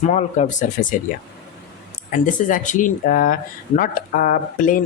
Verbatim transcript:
small curved surface area. And this is actually uh, not a plain